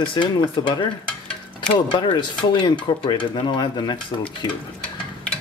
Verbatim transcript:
This in with the butter until the butter is fully incorporated, then I'll add the next little cube.